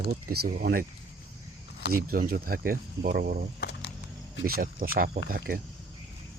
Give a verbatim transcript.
বহুত কিছু অনেক জীবজন্তু থাকে, বড় বড় বিষাক্ত সাপও থাকে।